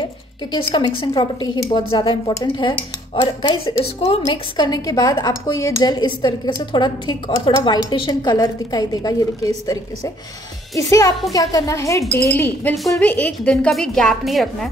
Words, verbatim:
क्योंकि इसका mixing property ही बहुत ज़्यादा इंपॉर्टेंट है। और गाइस इसको मिक्स करने के बाद आपको ये जेल इस तरीके से थोड़ा थिक और थोड़ा वाइटिश इन कलर दिखाई देगा। ये देखिए इस तरीके से। इसे आपको क्या करना है, डेली, बिल्कुल भी एक दिन का भी गैप नहीं रखना है।